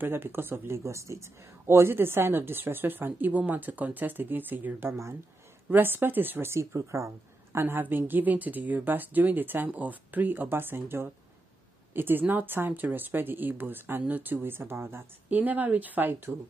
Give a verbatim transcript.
brother because of Lagos State? Or is it a sign of disrespect for an Igbo man to contest against a Yoruba man? Respect is reciprocal and have been given to the Yorubas during the time of pre-Obasanjo. It is now time to respect the Igbos and no two ways about that. He never reached fight too.